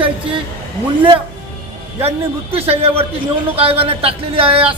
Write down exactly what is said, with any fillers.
मूल्य यांनी मृत्यूशय्येवरती निवडणूक आयोगाने टाकलेली आहे.